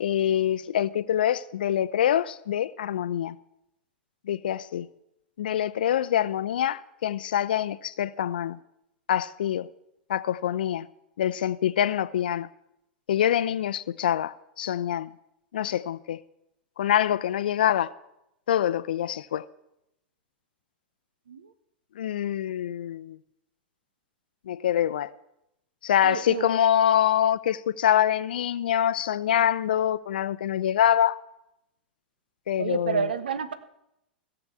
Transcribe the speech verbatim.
y el título es Deletreos de Armonía. Dice así: deletreos de armonía que ensaya inexperta mano, hastío, cacofonía del sempiterno piano, que yo de niño escuchaba, soñando, no sé con qué, con algo que no llegaba, todo lo que ya se fue. Mm, me quedo igual. O sea, así como que escuchaba de niño, soñando, con algo que no llegaba, pero... Oye, pero eres buena para